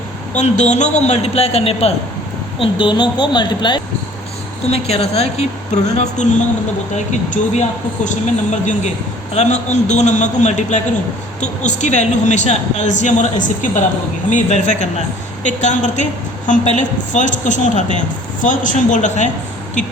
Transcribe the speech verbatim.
उन दोनों को मल्टीप्लाई करने पर उन दोनों को मल्टीप्लाई तो मैं कह रहा था कि प्रोडक्ट ऑफ टू नंबर का मतलब होता है कि जो भी आपको क्वेश्चन में नंबर दिए होंगे, अगर मैं उन दो नंबर को मल्टीप्लाई करूं तो उसकी वैल्यू हमेशा एलसीएम और एचसीएफ के बराबर होगी। हमें ये वेरीफाई करना है। एक काम करते हैं, हम पहले फर्स्ट क्वेश्चन उठाते हैं। फर्स्ट क्वेश्चन बोल रखा है कि